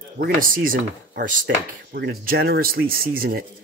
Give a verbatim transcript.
we're going to season our steak. We're going to generously season it